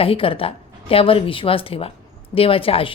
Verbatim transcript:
काही करता त्यावर विश्वास ठेवा. देवाच्या आशीर्वाद